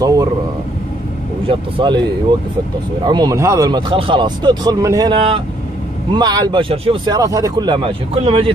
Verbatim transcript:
تصور وجاء اتصال يوقف التصوير. عموما هذا المدخل خلاص تدخل من هنا مع البشر. شوف السيارات هذه كلها ماشيه، كل ما جيت